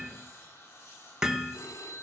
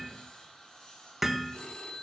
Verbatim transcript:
(no speech)